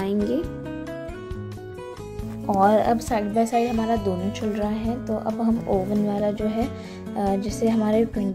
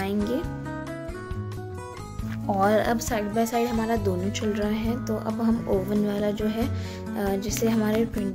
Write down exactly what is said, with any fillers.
आएंगे। और अब साइड बाय साइड हमारा दोनों चल रहा है। तो अब हम ओवन वाला जो है जैसे हमारे